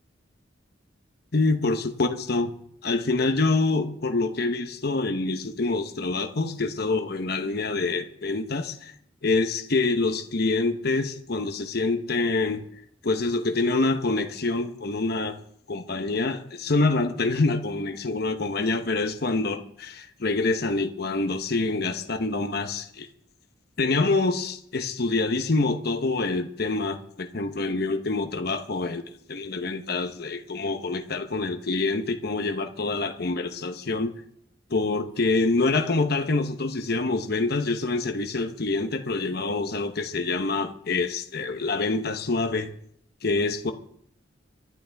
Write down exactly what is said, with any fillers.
Sí, por supuesto. Al final yo, por lo que he visto en mis últimos trabajos, que he estado en la línea de ventas, es que los clientes cuando se sienten, pues eso, que tienen una conexión con una compañía, suena raro tener una conexión con una compañía, pero es cuando regresan y cuando siguen gastando más. Teníamos estudiadísimo todo el tema, por ejemplo, en mi último trabajo, en el tema de ventas, de cómo conectar con el cliente y cómo llevar toda la conversación, porque no era como tal que nosotros hiciéramos ventas, yo estaba en servicio al cliente, pero llevábamos algo que se llama este, la venta suave, que es